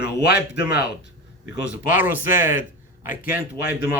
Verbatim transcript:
wipe them out, because the Paro said, I can't wipe them out.